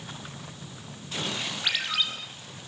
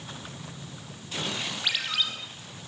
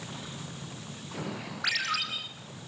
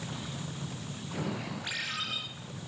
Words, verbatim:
(no speech)